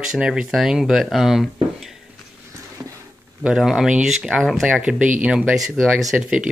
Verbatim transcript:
and everything, but um, but um, I mean, you just I don't think I could beat, you know, basically, like I said, fifty